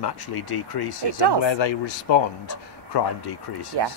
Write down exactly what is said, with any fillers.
actually decreases and where they respond, crime decreases. Yes.